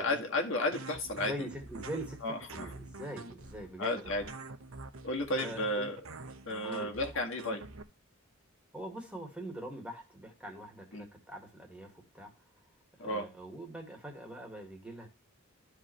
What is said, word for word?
عادي عادي عادي بتحصل عادي. زي ست زي ست ازاي ازاي عادي عادي. قول لي طيب آه، آه، بيحكي عن ايه طيب؟ هو بص هو فيلم درامي بحت، بيحكي عن واحدة كده كانت قاعدة في الأرياف وبتاع، اه آه، وفجأة فجأة بقى بقى بيجي لها